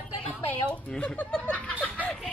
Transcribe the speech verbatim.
Cái tóc bèo.